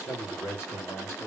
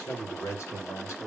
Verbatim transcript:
That was the Redskin last year.